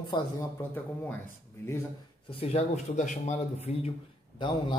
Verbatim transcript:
fazer uma planta como essa, beleza? Se você já gostou da chamada do vídeo, dá um like.